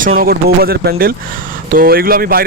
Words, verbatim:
কৃষ্ণনগর বউবাজার প্যান্ডেল। তো এগুলো আমি বাইরে